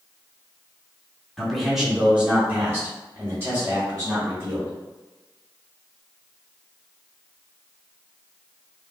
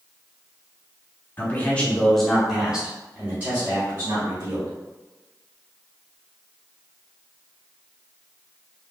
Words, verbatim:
Comprehension bill was not passed, and the Test Act was not repealed.